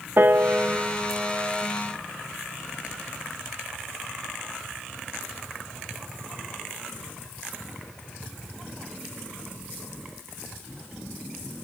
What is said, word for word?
(no speech)